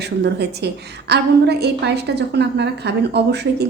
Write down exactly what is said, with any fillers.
সুন্দর হয়েছে। আর বন্ধুরা এই পায়েসটা যখন আপনারা খাবেন অবশ্যই কিন্তু